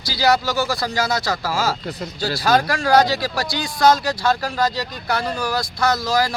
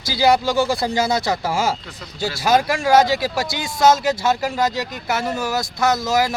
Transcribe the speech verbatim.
चीजें आप लोगों को समझाना चाहता हूँ। जो झारखंड राज्य के पच्चीस साल के झारखंड राज्य की कानून व्यवस्था, लॉ एंड